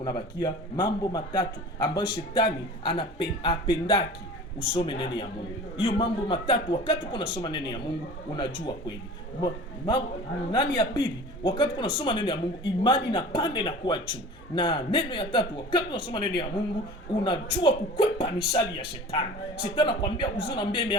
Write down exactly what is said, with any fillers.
Unabakia mambo matatu ambayo shetani anapendaki usome neno ya Mungu. Hiyo mambo matatu, wakati unasoma neno ya Mungu unajua kweli. Nani ya pili, wakati unasoma neno ya Mungu imani na pande na kuwa juu. Na neno ya tatu, wakati unasoma neno ya Mungu unajua kukwepa mishali ya shetani. Shetani anakuambia uzuri, ambie